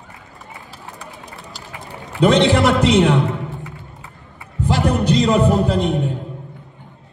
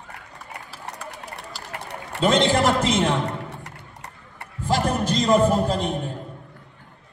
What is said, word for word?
Domenica mattina fate un giro al fontanile.